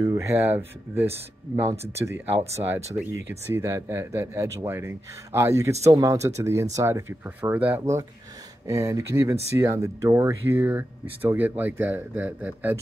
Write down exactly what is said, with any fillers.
to have this mounted to the outside so that you could see that uh, that edge lighting. Uh, you could still mount it to the inside if you prefer that look. And you can even see on the door here, you still get like that, that, that edge